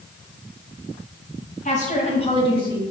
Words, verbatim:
Castor and Polydeuces.